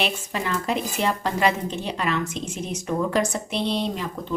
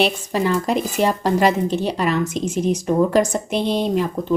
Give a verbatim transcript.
Next बनाकर इसे आप पंद्रह दिन के लिए आराम से इजीली स्टोर कर सकते हैं। मैं आपको